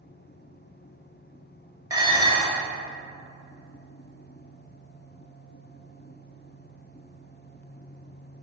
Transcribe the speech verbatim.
(no speech)